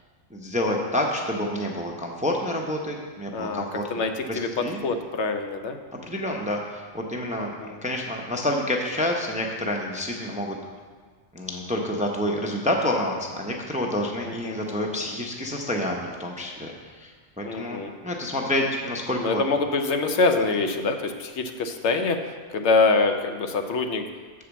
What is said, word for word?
Сделать так, чтобы мне было комфортно работать, мне было А, как-то комфортно найти к тебе расти. подход правильный, да? Определенно, да. Вот именно, м, конечно, наставники отличаются. Некоторые, они действительно могут м, только за твой результат волноваться, а некоторые вот должны и за твое психическое состояние в том числе. Поэтому, Мгм. ну, это смотреть, насколько Но это вот. могут быть взаимосвязанные вещи, да? То есть психическое состояние, когда как бы сотрудник